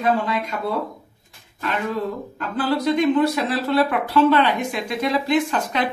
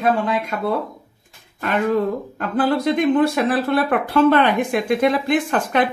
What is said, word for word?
বনাই খাব আৰু আপোনালোক যদি মোৰ চেনেলটোলৈ প্ৰথমবাৰ আহিছে তেতিয়াহ'লে প্লিজ সাবস্ক্ৰাইব